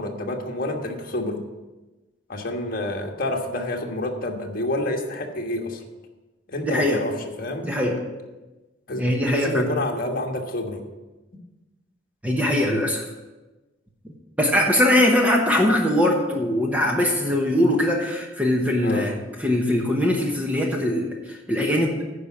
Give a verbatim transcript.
مرتباتهم ولا انت ليك خبره عشان آه، تعرف ده هياخد مرتب قد ايه ولا يستحق ايه اصلا. دي انت ما حقيقة. تعرفش، دي فاهم. حقيقة. لازم هي دي حقيقة لازم يكون فعلا. على الاقل عندك خبره. هي دي حقيقة للأسف. بس بس انا يعني فاهم، حتى حاولت دورت ودعبست زي ما بيقولوا كده في ال في ال اه. في ال في الكوميونيتيز اللي هي بتاعت ال- الاجانب.